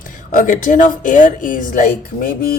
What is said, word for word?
Okay, ten of air is like maybe